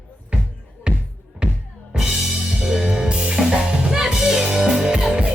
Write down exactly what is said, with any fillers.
(no speech)